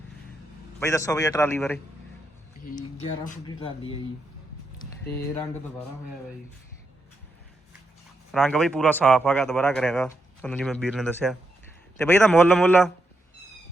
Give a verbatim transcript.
ਬਈ ਦੱਸੋ ਬਈ ਟਰਾਲੀ ਬਾਰੇ। ਇਹ ਗਿਆਰਾਂ ਫੁੱਟ ਦੀ ਟਰਾਲੀ ਹੈ ਜੀ ਤੇ ਰੰਗ ਦੁਬਾਰਾ ਹੋਇਆ ਵਾ ਜੀ। ਰੰਗ ਬਈ ਪੂਰਾ ਸਾਫ਼ ਆਗਾ, ਦੁਬਾਰਾ ਕਰਿਆਗਾ ਤੁਹਾਨੂੰ ਜਿਵੇਂ ਵੀਰ ਨੇ ਦੱਸਿਆ। ਤੇ ਬਈ ਇਹਦਾ ਮੁੱਲ ਮੁੱਲ